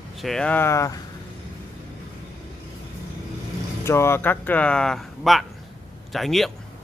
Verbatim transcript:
sẽ cho các bạn trải nghiệm